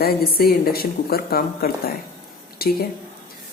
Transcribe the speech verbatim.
जिससे induction cooker काम करता है। ठीक है,